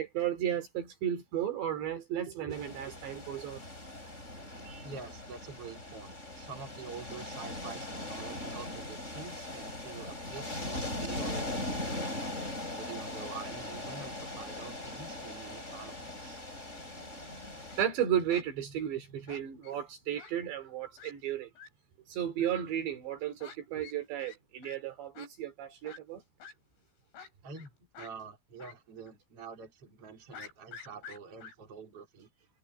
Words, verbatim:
Technology aspects feel more or less, less relevant as time goes on. Yes, that's a great point. Some of the older sci-fi technological predictions seem to a bit more theoretical, with the underlying human and societal themes remaining timeless. That's a good way to distinguish between what's dated and what's enduring. So, beyond reading, what else occupies your time? Any other hobbies you're passionate about? I, uh, yeah, the, now that you mention it, I dabble in photography.